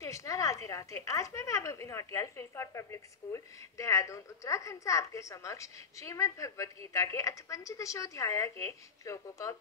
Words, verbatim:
कृष्णा राधे राधे। आज मैं Vaibhavi Nautiyal field for public school Dehradun Uttarakhand से आपके समक्ष श्रीमद् भगवद गीता के अथ पंचदशोध्याय के श्लोकों का